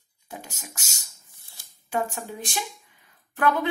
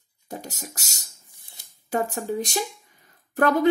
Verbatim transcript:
thirty-six. Third subdivision, probability